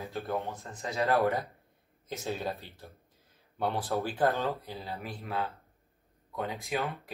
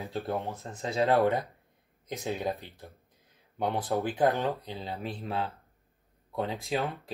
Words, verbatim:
Esto que vamos a ensayar ahora es el grafito. Vamos a ubicarlo en la misma conexión que